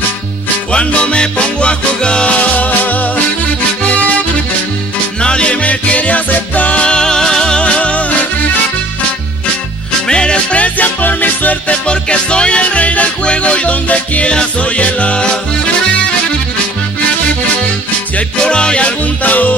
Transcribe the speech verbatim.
cuando me pongo a jugar. Nadie me quiere aceptar, me desprecian por mi suerte porque soy el rey del juego y donde quiera soy el as. Si hay por ahí algún taur